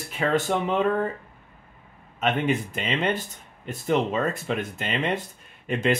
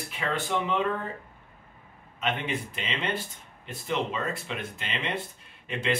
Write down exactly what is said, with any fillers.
carousel motor, I think, is damaged. It still works, but it's damaged. It basically